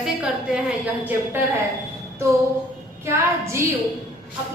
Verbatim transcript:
कैसे करते हैं यह चैप्टर है। तो क्या जीव